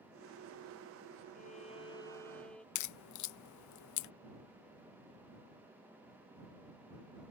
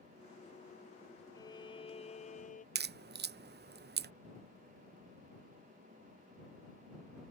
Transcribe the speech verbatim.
(no speech)